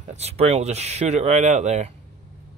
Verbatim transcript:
that spring will just shoot it right out there.